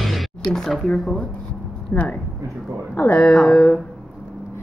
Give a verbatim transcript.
Can selfie record? No. It's recording. Hello. Oh.